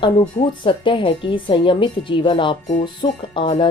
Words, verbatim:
अनुभूत सत्य है कि संयमित जीवन आपको सुख, आनंद